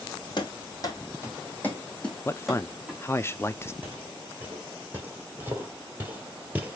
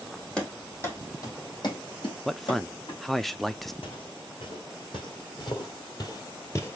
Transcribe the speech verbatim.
What fun! How I should like to